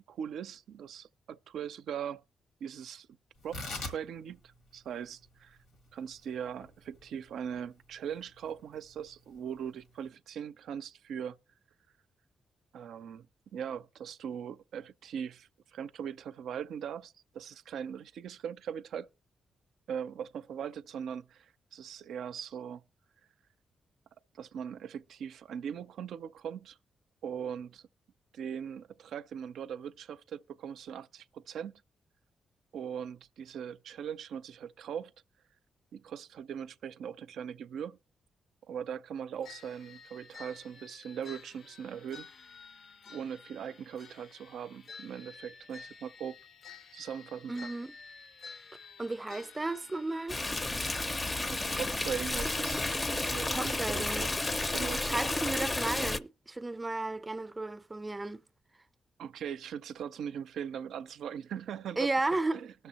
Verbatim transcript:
cool ist, dass aktuell sogar dieses Prop Trading gibt. Das heißt, du kannst dir effektiv eine Challenge kaufen, heißt das, wo du dich qualifizieren kannst für, ähm, ja, dass du effektiv Fremdkapital verwalten darfst. Das ist kein richtiges Fremdkapital, äh, was man verwaltet, sondern es ist eher so, dass man effektiv ein Demokonto bekommt und den Ertrag, den man dort erwirtschaftet, bekommst du in achtzig Prozent. Und diese Challenge, die man sich halt kauft, die kostet halt dementsprechend auch eine kleine Gebühr. Aber da kann man halt auch sein Kapital so ein bisschen leveragen, ein bisschen erhöhen, ohne viel Eigenkapital zu haben. Im Endeffekt, wenn ich das mal grob zusammenfassen kann. Mhm. Und wie heißt das nochmal? Top-Trading. Schreibst du mir das mal? Ich würde mich mal gerne darüber informieren. Okay, ich würde dir trotzdem nicht empfehlen, damit anzufangen. Das, Ja,